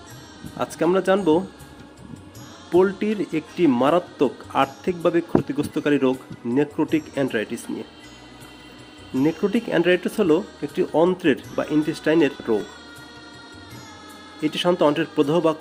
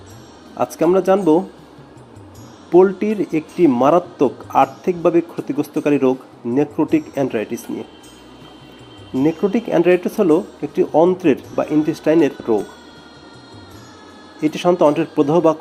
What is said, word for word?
আজকে আমরা জানব পোলট্রির একটি মারাত্মক আর্থিকভাবে ক্ষতিগ্রস্তকারী রোগ নেক্রোটিক এন্টেরাইটিস নিয়ে। নেক্রোটিক এন্টেরাইটিস হলো একটি অন্ত্রের বা ইন্টেস্টাইনের রোগ। এটি সাধারণত অন্ত্রের প্রদাহ বা